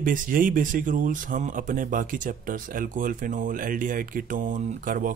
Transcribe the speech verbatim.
base यही basic rules हम अपने बाकी chapters alcohol, phenol, aldehyde ketone, carboxyl